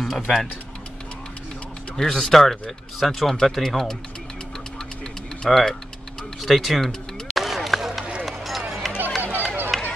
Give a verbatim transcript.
event. Here's the start of it. Central and Bethany home. Alright, stay tuned.